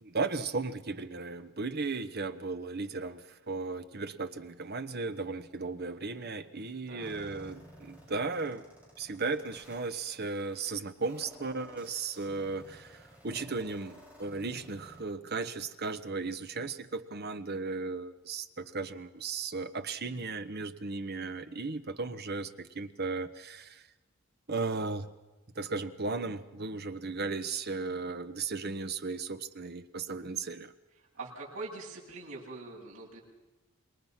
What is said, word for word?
Да, безусловно, такие примеры были. Я был лидером в киберспортивной команде довольно-таки долгое время. И, э, да, всегда это начиналось, э, со знакомства, с э, учитыванием, э, личных, э, качеств каждого из участников команды, э, с, так скажем, с общения между ними, и потом уже с каким-то, э, так скажем, планом вы уже выдвигались, э, к достижению своей собственной поставленной цели. А в какой дисциплине вы, ну, ды